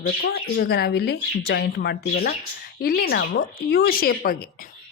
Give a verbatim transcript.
ಬೇಕು. ಇವಾಗ ನಾವಿಲ್ಲಿ ಜಾಯಿಂಟ್ ಮಾಡ್ತೀವಲ್ಲ, ಇಲ್ಲಿ ನಾವು ಯು ಶೇಪಾಗಿ